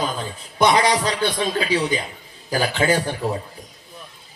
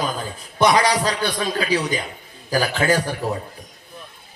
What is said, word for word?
पहाडासारखं संकट येऊ द्या, त्याला खड्यासारखं वाटतं.